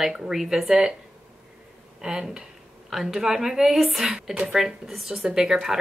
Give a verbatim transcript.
like revisit and undivide my face. A different, this is just a bigger pattern